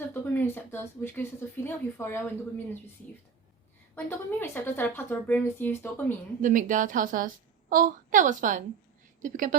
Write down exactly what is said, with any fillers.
of dopamine receptors, which gives us a feeling of euphoria when dopamine is received. When dopamine receptors at a part of our brain receives dopamine, the amygdala tells us, oh, that was fun. The hippocampus